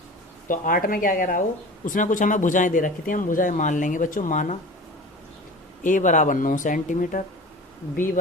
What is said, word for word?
तो आठ में क्या कह रहा हो, उसने कुछ हमें भुजाएं दे रखी थी, हम भुजाएं मान लेंगे बच्चों। माना ए बराबर नौ सेंटीमीटर, बी